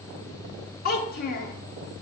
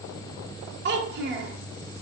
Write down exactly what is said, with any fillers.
Egg turn.